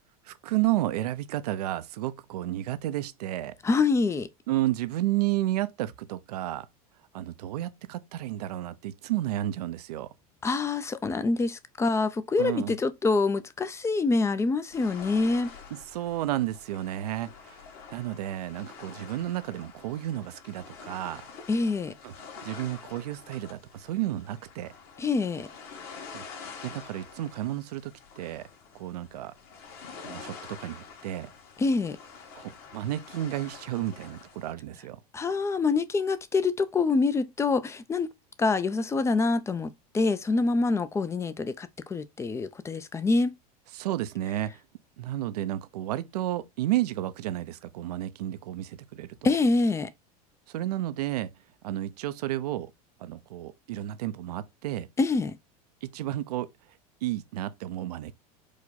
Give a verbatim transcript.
服の選び方がすごくこう苦手でして、はい。うん、自分に似合った服とか、あの、どうやって買ったらいいんだろうなっていつも悩んじゃうんですよ。ああ、そうなんですか。服選びってうん。ちょっと難しい面ありますよね。そうなんですよね。なので、なんかこう自分の中でもこういうのが好きだとか、ええ、自分はこういうスタイルだとかそういうのなくて、ええ。で、だからいつも買い物する時って、こうなんか、あの、ショップとかに行って、ええ。こうマネキン買いしちゃうみたいなところあるんですよ。ああ、マネキンが着てるとこを見ると、なんか良さそうだなと思って、そのままのコーディネートで買ってくるっていうことですかね。そうですね。なので、なんかこう割とイメージが湧くじゃないですか、こうマネキンでこう見せてくれるええと。ええ。それなので、あの一応それをあのこういろんな店舗回って、ええ。一番こういいなって思うマネ